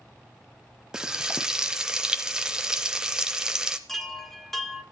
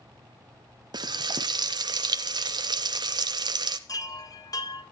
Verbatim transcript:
(no speech)